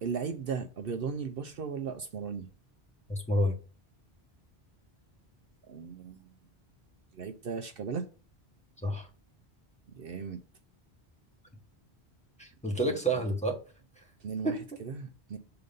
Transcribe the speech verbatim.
اللعيب ده ابيضاني البشرة ولا اسمراني؟ اسمراني. آه، اللعيب ده شيكابالا. صح. جامد. قلت لك سهل صح. اتنين واحد كده.